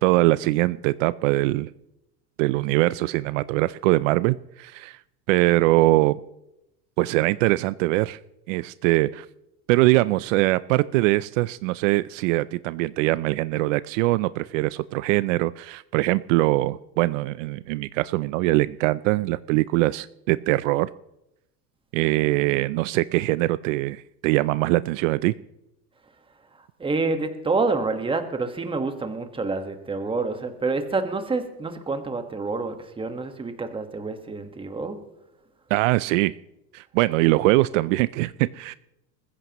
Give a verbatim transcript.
toda la siguiente etapa del, del universo cinematográfico de Marvel, pero pues será interesante ver. Este, pero digamos, eh, aparte de estas, no sé si a ti también te llama el género de acción o prefieres otro género. Por ejemplo, bueno, en, en mi caso a mi novia le encantan las películas de terror. Eh, no sé qué género te, te llama más la atención a ti. Eh, de todo en realidad, pero sí me gustan mucho las de terror, o sea, pero estas no sé, no sé cuánto va terror o acción, no sé si ubicas las de Resident Evil. Ah, sí. Bueno, y los juegos también, que